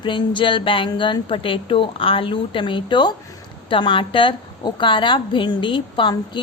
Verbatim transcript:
brinjal, बैंगन, potato, आलू, tomato, टमाटर, ओकारा, भिंडी, पम्पकिन,